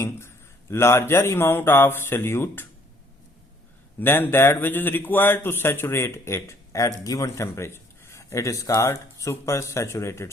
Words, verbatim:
larger amount of solute than that which is required to saturate it at given temperature. It is called supersaturated